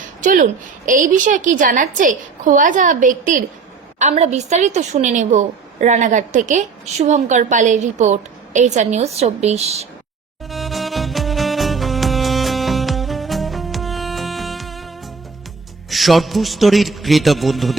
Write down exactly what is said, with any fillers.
চলুন এই বিষয়ে কি জানাচ্ছে খোয়া যাওয়া ব্যক্তির আমরা বিস্তারিত শুনে নেব। রানাঘাট থেকে শুভঙ্কর পালের রিপোর্ট, এইচআর নিউজ চব্বিশ। সর্বস্তরের ক্রেতা বন্ধুদের